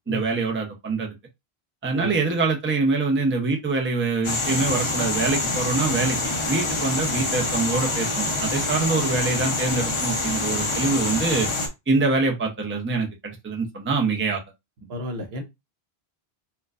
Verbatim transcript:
இந்த வேலையோட அத பண்றதுக்கு. அதனால எதிர்காலத்தில இனிமேல் வந்து இந்த வீட்டு வேலை வ விஷயமே வரக்கூடாது. வேலைக்கு போறோம்னா வேலைக்கு, வீட்டுக்கு வந்தா வீட்ல இருக்கவங்களோட பேசணும். அதை சார்ந்த ஒரு வேலைய தான் தேர்ந்தெடுக்கணும் அப்படிங்கிற ஒரு தெளிவு வந்து இந்த வேலைய பார்த்ததுலருந்து எனக்கு கிடைச்சதுன்னு சொன்னா மிகையாகாது. பரவால்ல. என்